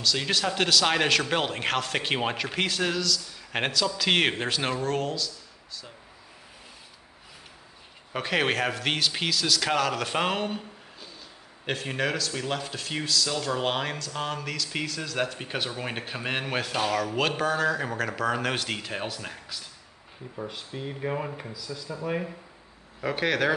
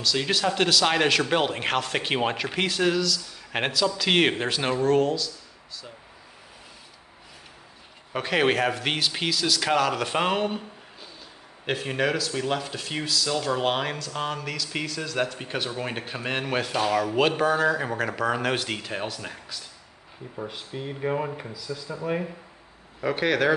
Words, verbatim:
So you just have to decide as you're building how thick you want your pieces, and it's up to you. There's no rules. So, okay, we have these pieces cut out of the foam. If you notice, we left a few silver lines on these pieces. That's because we're going to come in with our wood burner and we're going to burn those details next. Keep our speed going consistently. Okay, there.